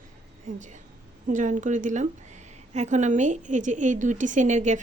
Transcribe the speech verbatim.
এই যে জয়েন করে দিলাম। এখন আমি এই যে এই দুইটি চেনের গ্যাপ